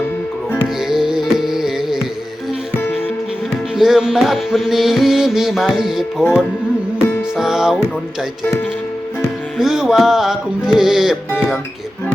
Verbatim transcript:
กรุงเทพลืมนัดวันนี้มีไหมเหตุผลสาวนนใจเจ็บหรือว่ากรุงเทพเมืองเก็บ